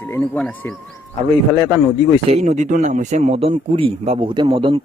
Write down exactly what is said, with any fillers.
এনেকুৱা নাছিল। আৰু এইফালে এটা নদী গৈছে, এই নদীটোৰ নাম হৈছে মদনকুৰি বা বহুতে মদন